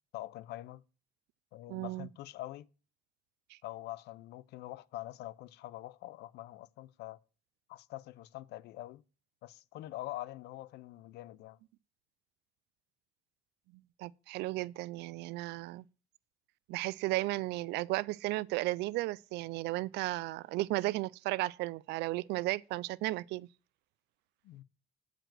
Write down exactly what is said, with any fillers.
بتاع اوبنهايمر. ما امم. فهمتوش قوي، او عشان ممكن رحت مع ناس انا ما كنتش حابب اروح او اروح معاهم اصلا، فحسيت مش مستمتع بيه قوي. بس كل الاراء عليه ان هو فيلم جامد يعني. طب حلو جدا. يعني انا بحس دايما ان الاجواء في السينما بتبقى لذيذة، بس يعني لو انت ليك مزاج انك تتفرج على الفيلم، فلو ليك مزاج فمش هتنام اكيد.